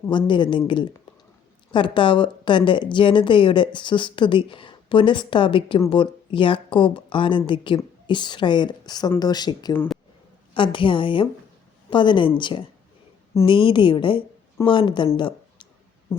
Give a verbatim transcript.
വന്നിരുന്നെങ്കിൽ കർത്താവ് തൻ്റെ ജനതയുടെ സുസ്ഥിതി പുനഃസ്ഥാപിക്കുമ്പോൾ യാക്കോബ് ആനന്ദിക്കും, ഇസ്രായേൽ സന്തോഷിക്കും. അധ്യായം പതിനഞ്ച്. നീതിയുടെ മാനദണ്ഡം.